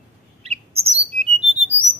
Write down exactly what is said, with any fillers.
(no speech)